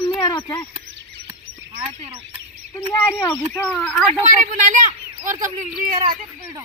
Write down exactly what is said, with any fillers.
narrow थे हाँ तेरो तुम जा रही होगी तो आप बुला लिया और सब लिए रहते